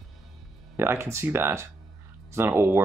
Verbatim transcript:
Yeah, I can see that. It's not all